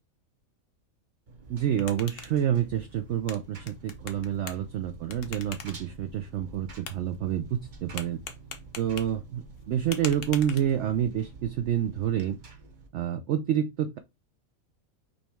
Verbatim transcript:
জি, অবশ্যই আমি চেষ্টা করব আপনার সাথে খোলামেলা আলোচনা করার, যেন আপনি বিষয়টা সম্পর্কে ভালোভাবে বুঝতে পারেন। তো বিষয়টা এরকম যে আমি বেশ কিছুদিন ধরে আ অতিরিক্ত কা